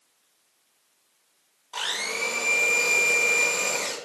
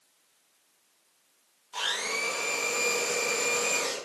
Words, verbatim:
(no speech)